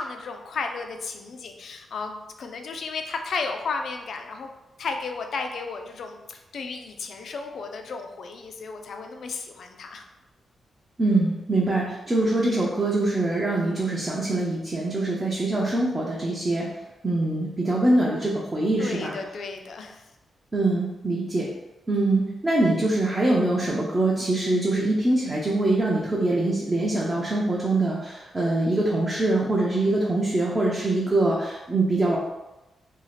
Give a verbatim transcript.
的这种快乐的情景，呃，可能就是因为它太有画面感，然后太给我带给我这种对于以前生活的这种回忆，所以我才会那么喜欢它。嗯，明白，就是说这首歌就是让你就是想起了以前就是在学校生活的这些，嗯，比较温暖的这个回忆是吧？对的，对的。嗯，理解。嗯，那你就是还有没有什么歌，其实就是一听起来就会让你特别联联想到生活中的呃一个同事，或者是一个同学，或者是一个嗯比较